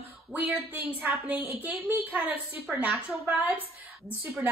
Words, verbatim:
weird things happening. It gave me kind of Supernatural vibes. Supernatural